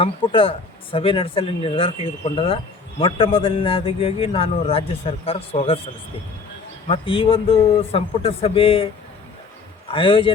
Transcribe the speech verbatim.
ಸಂಪುಟ ಸಭೆ ನಡೆಸಲು ನಿರ್ಧಾರ ತೆಗೆದುಕೊಂಡದ ಮೊಟ್ಟ ಮೊದಲನೇದಾಗಿ ನಾನು ರಾಜ್ಯ ಸರ್ಕಾರ ಸ್ವಾಗತ ಸಲ್ಲಿಸ್ತೀನಿ. ಮತ್ತು ಈ ಒಂದು ಸಂಪುಟ ಸಭೆ ಆಯೋಜನೆ